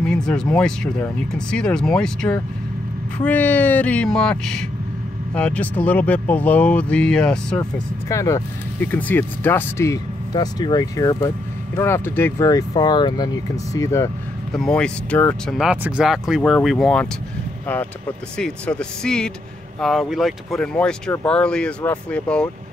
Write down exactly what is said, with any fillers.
means there's moisture there, and you can see there's moisture pretty much uh, just a little bit below the uh, surface. It's kind of, you can see it's dusty dusty right here, but you don't have to dig very far, and then you can see the the moist dirt, and that's exactly where we want uh, to put the seed. So the seed uh, we like to put in moisture. Barley is roughly about